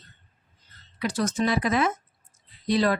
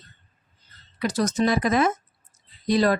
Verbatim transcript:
ఇక్కడ చూస్తున్నారు కదా, ఈ లోట